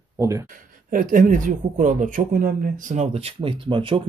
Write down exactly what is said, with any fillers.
oluyor. Evet, emredici hukuk kuralları çok önemli. Sınavda çıkma ihtimali çok